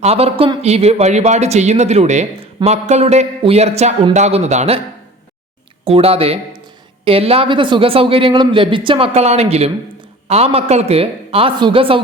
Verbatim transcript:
അവർക്കും ഈ വഴിപാട് ചെയ്യുന്നതിലൂടെ മക്കളുടെ ഉയർച്ച ഉണ്ടാകുന്നതാണ്. കൂടാതെ എല്ലാവിധ സുഖസൗകര്യങ്ങളും ലഭിച്ച മക്കളാണെങ്കിലും ആ മക്കൾക്ക് ആ സുഖ